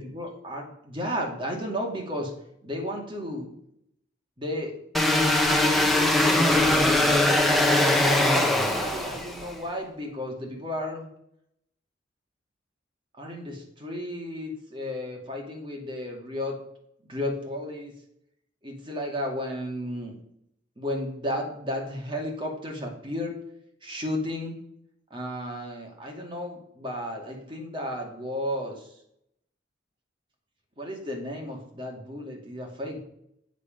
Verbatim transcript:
Well, I, yeah, I don't know because they want to they I don't know why because the people are are in the streets uh, fighting with the Riot Riot police. It's like uh, when when that that helicopters appeared shooting. Uh, I don't know, but I think that was what is the name of that bullet? Is a fake.